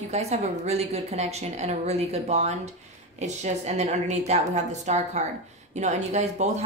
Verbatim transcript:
You guys have a really good connection and a really good bond. It's just, and then underneath that we have the Star card. You know, and you guys both have